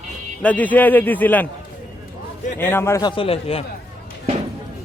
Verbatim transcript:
দিছি দিছিলেন এই নাম্বারে সব চলে আসবে।